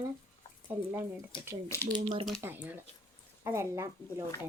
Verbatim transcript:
എല്ലാം എടുത്തിട്ടുണ്ട് ബൂമർ മിഠായികൾ. അതെല്ലാം ഇതിലോട്ട്